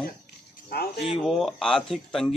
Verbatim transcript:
कि वो आर्थिक तंगी